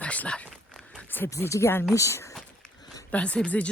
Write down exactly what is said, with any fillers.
Arkadaşlar sebzeci gelmiş. Ben sebzeci